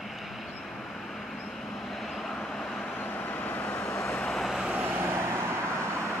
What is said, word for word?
(no speech)